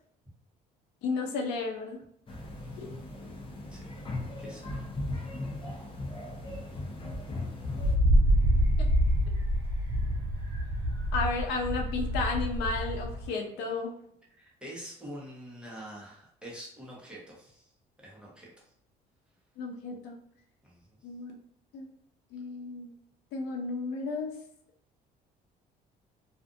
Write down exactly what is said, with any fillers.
Y no se lee, ¿verdad? ¿Qué es? A ver, ¿alguna pista? Animal, objeto. Es una... es un objeto. Es un objeto. Un objeto. Uh-huh. Tengo números.